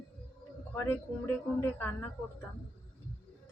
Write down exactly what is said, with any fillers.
ঘরে কুমড়ে কুমড়ে কান্না করতাম।